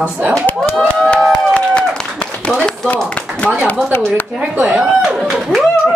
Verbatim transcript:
봤어요? 전했어. 많이 안 봤다고 이렇게 할 거예요?